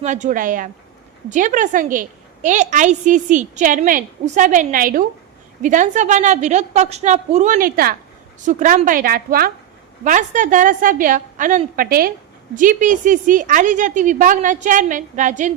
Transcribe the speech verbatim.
માં જોડાયા, જે પ્રસંગે એ આઈ સી સી ચેરમેન ઉષાબેન નાયડુ, વિધાનસભાના વિરોધ પક્ષના પૂર્વ નેતા સુખરામભાઈ રાઠવા, વાંસદા ધારાસભ્ય અનંત પટેલ, જી પી સી સી આદિજાતિ વિભાગના ચેરમેન રાજેન્દ્ર